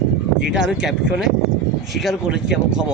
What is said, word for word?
যেটা আমি ক্যাপশনে স্বীকার করেছি এবং ক্ষমা